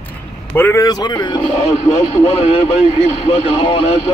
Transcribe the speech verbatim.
But it is what it is. Uh, that's the one that everybody keeps fucking hauling ass up.